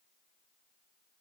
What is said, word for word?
(no speech)